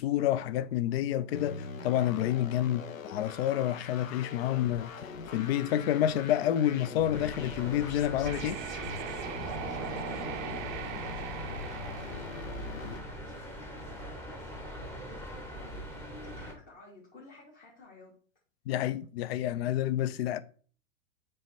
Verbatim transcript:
صورة وحاجات من دي وكده. طبعا ابراهيم اتجنن على ساره وراح خدها تعيش معاهم في البيت. فاكره المشهد بقى اول ما ساره دخلت البيت زينب عملت ايه؟ تعيط كل حاجه في حياتها عياط. دي حقيقة دي حقيقة انا عايز اقول لك بس لا